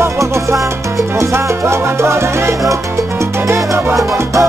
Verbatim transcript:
Guagua, gozar, gozar, guaguancó de negro, de negro guaguancó.